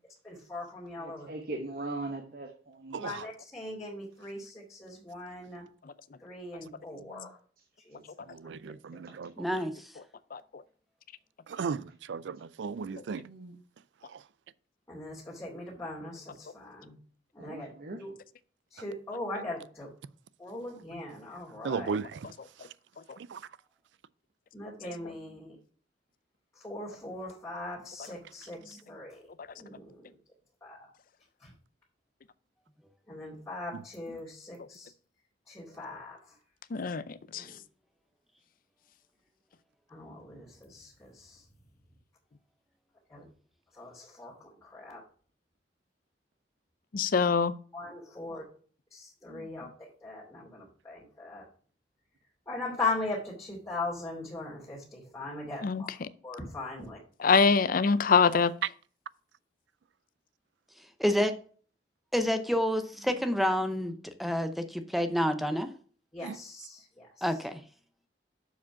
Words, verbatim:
It's been far from me all over. Take it and run at that point. My next hand gave me three sixes, one, three, and four. Really good for a minute. Nice. Charge up my phone. What do you think? And then it's gonna take me to bonus. That's fine. And then I got two. Oh, I got to roll again. All right. Hello, boy. And that gave me four, four, five, six, six, three. And then five, two, six, two, five. All right. I don't want to lose this because I got all this Falkland crap. So one, four, three. I'll take that, and I'm going to bank that. All right, I'm finally up to two thousand two hundred fifty. Finally got okay. Board, finally. I am caught up. Is that is that your second round uh, that you played now, Donna? Yes. Yes. Okay.